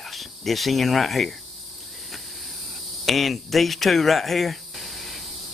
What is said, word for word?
this end right here. And these two right here,